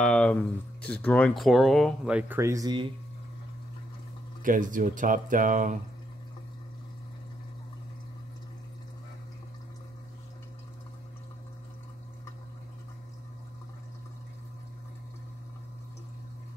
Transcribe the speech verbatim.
Um, just growing coral like crazy. You guys do a top down.